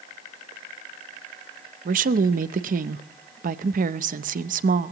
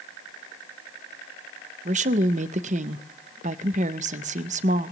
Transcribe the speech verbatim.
Richelieu made the king, by comparison, seem small.